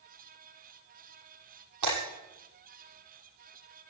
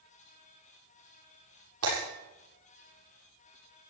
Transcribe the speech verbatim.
(no speech)